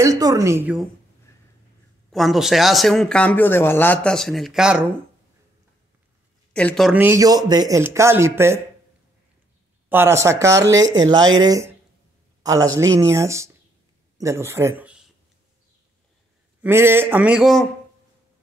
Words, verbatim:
El tornillo, cuando se hace un cambio de balatas en el carro, el tornillo del caliper para sacarle el aire a las líneas de los frenos. Mire, amigo,